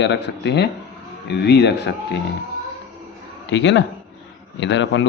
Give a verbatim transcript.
क्या रख सकते हैं, वी रख सकते हैं। ठीक है ना। इधर अपन